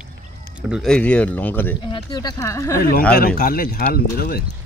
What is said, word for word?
এই লঙ্কা দে হ্যাঁ তুই ওটা খা এই লঙ্কা এরকম কাটলে ঝাল বেরোবে